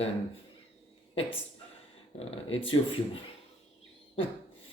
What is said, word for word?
and it's uh, it's your funeral.